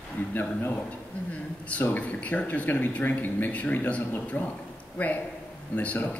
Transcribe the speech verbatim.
You'd never know it. Mm-hmm. So if your character's going to be drinking, make sure he doesn't look drunk. Right. And they said, okay.